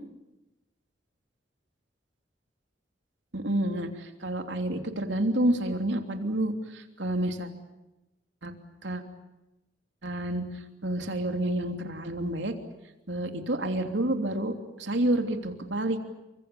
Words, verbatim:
Mm-mm. Nah, kalau air itu tergantung sayurnya apa dulu. Kalau misalkan eh, sayurnya yang keras lembek, eh, itu air dulu baru sayur gitu, kebalik.